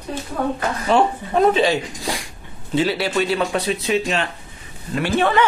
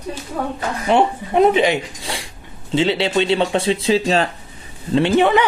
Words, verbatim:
Oh, ano di ay? Dili day pwede magpa-sweet-sweet nga. Naminyo na.